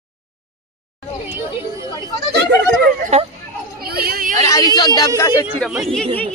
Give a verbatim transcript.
అది చూద్దాం కాసి వచ్చిరమ్మ